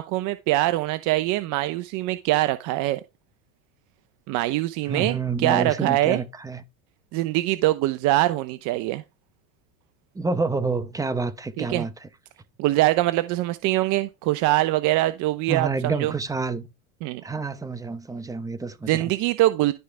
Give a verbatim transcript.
आंखों में प्यार होना चाहिए, मायूसी में क्या रखा है। मायूसी में हाँ, क्या मायूसी रखा में है। क्या रखा है। जिंदगी तो गुलजार होनी चाहिए। हो हो हो हो, क्या बात है, ठीक क्या है। बात है। गुलजार का मतलब तो समझते ही होंगे, खुशहाल वगैरह जो भी है हाँ आप हाँ, एकदम समझो। खुशहाल। हम्म। हाँ हाँ, समझ रहा हूँ, समझ रहा हूँ, ये तो समझ रहा हूँ। जिंदगी तो गुल